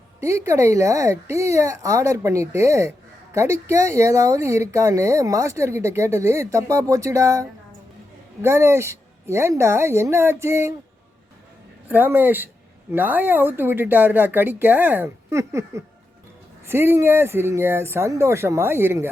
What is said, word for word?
Tea கடையில் டீயை order பண்ணிவிட்டு கடிக்க ஏதாவது இருக்கான்னு மாஸ்டர்கிட்ட கேட்டது தப்பாக போச்சுடா. கணேஷ், ஏண்டா என்ன ஆச்சு? ரமேஷ், நாயை அவுத்து விட்டுட்டாருடா கடிக்க. சரிங்க சரிங்க, சந்தோஷமாக இருங்க.